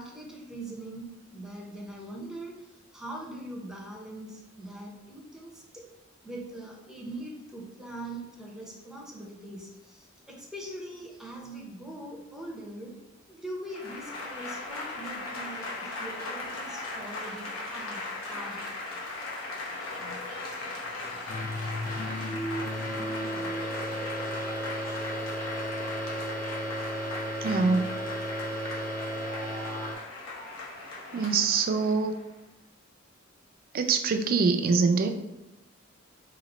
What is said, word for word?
calculated reasoning, but then I wonder, how do you balance that intensity with uh, a need to plan the responsibilities? Especially as we go older, do we risk responsibility if we always follow the path? Yeah. Yes, so it's tricky, isn't it?